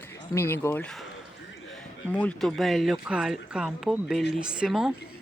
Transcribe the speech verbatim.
mini golf, molto bello, cal- campo bellissimo,